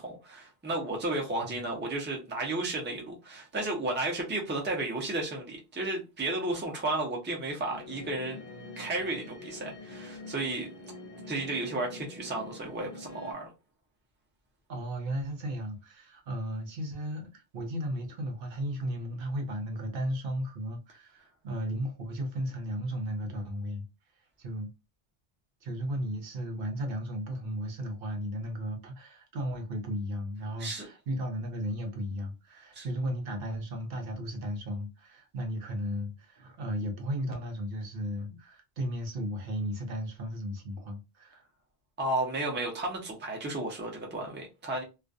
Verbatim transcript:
同。那我作为黄金呢，我就是拿优势那一路，但是我拿优势并不能代表游戏的胜利，就是别的路送穿了，我并没法一个人 carry 那种比赛，所以最近这个游戏玩挺沮丧的，所以我也不怎么玩了。哦，原来是这样。呃，其实我记得没错的话，它英雄联盟它会把那个单双和呃灵活就分成两种那个段位，就就如果你是玩这两种不同模式的话，你的那个判段位会不一样，然后是遇到的那个人也不一样。就如果你打单双，大家都是单双，那你可能呃也不会遇到那种就是对面是五黑，你是单双这种情况。哦，没有没有，他们组牌就是我说的这个段位，他